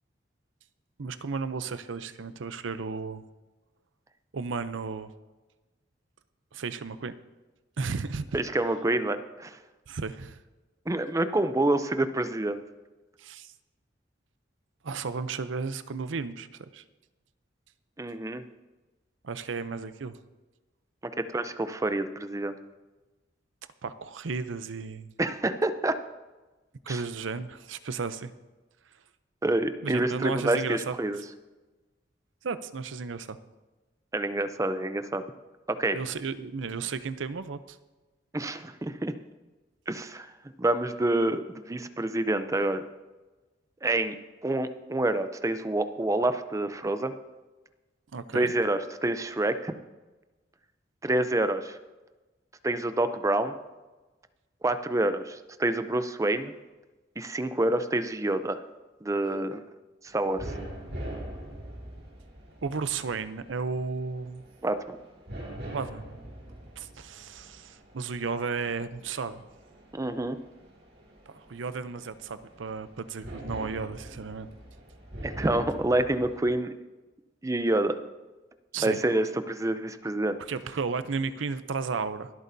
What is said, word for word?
Mas como eu não vou ser realisticamente, eu vou escolher o, o mano Faísca McQueen. Tens que é uma coisa, mano. Sim. Mas mas com bom ele ser presidente. Ah, só vamos saber isso quando o virmos, percebes? Uhum. Acho que é mais aquilo. O que é que tu achas que ele faria de presidente? Pá, corridas e coisas do género. Deixa eu pensar assim. Ei, Em vez de não achas tribunais, que é de engraçado? corridas. Exato, não achas engraçado? Era engraçado, era engraçado. Ok. Eu sei, eu, eu sei quem tem o meu voto. Vamos de, de vice-presidente agora. Em um, um euro, tu tens o, o Olaf de Frozen. Ok. Dois euros, tu tens Shrek. Três euros, tu tens o Doc Brown. Quatro euros, tu tens o Bruce Wayne. E cinco euros, tens o Yoda de Star Wars. O Bruce Wayne é o. Batman. Batman. Mas o Yoda é muito sábio. Uhum. Pá, o Yoda é demasiado sábio para, para dizer não ao Yoda, sinceramente. Então, Lightning McQueen e o Yoda. Vai Sim. ser este o presidente e vice-presidente. Porquê? Porque o Lightning McQueen traz a aura.